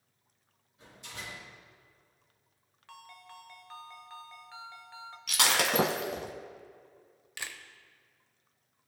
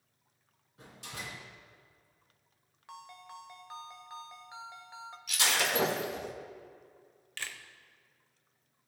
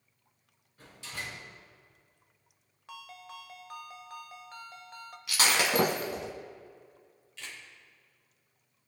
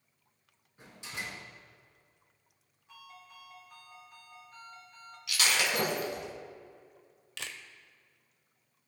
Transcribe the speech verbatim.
(no speech)